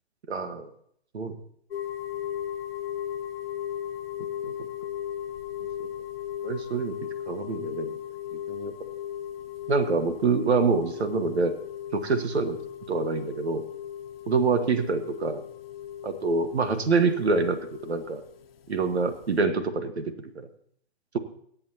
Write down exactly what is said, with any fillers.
ああ、そう。そっかそっか。ですよね。あれ、そういうの聞いて鏡でね、意外にやっぱ、なんか僕はもうおじさんなので、直接そういうの聞くことはないんだけど、子供は聞いてたりとか、あと、まあ、初音ミクぐらいになってくると、なんか、いろんなイベントとかで出てくるから、ちょ